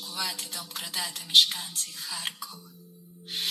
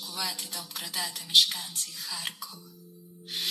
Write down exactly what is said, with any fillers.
святкувати та обкрадати мешканців Харкова.